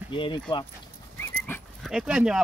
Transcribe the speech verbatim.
Vieni qua. E prendi una